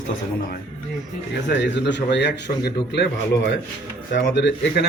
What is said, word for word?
আছে মনে হয়, ঠিক আছে? এই জন্য সবাই একসঙ্গে ঢুকলে ভালো হয়। তাই আমাদের এখানে